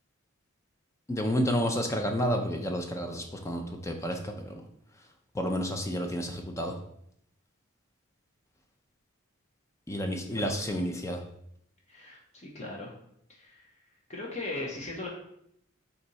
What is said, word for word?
De momento no vas a descargar nada porque ya lo descargarás después cuando tú te parezca, pero por lo menos así ya lo tienes ejecutado y la, inici- y la sesión iniciada. Sí, claro. Creo que si siento